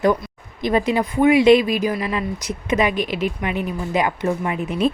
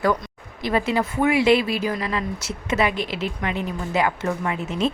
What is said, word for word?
ಇವತ್ತಿನ full day ವಿಡಿಯೋನ ನಾನು ಚಿಕ್ಕದಾಗಿ ಎಡಿಟ್ ಮಾಡಿ ನಿಮ್ಮ ಮುಂದೆ ಅಪ್ಲೋಡ್ ಮಾಡಿದ್ದೀನಿ.